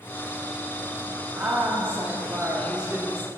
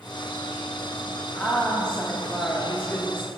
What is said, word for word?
Ah, sorry.